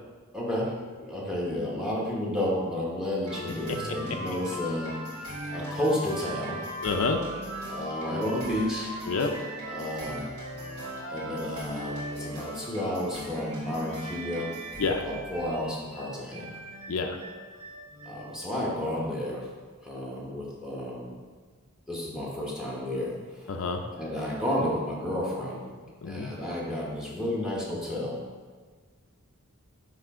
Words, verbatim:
Okay. Okay, yeah. A lot of people don't, but I'm glad that you did. So, you know, it's a, a coastal town. Uh-huh. Uh, right on the beach. Yep. Um, and then uh, it's about two hours from Barranquilla. Yeah. About four hours from Cartagena. Yeah. Um, so I had gone there uh, with, um, this was my first time there. Uh-huh. And I had gone there with my girlfriend. And I had gotten this really nice hotel.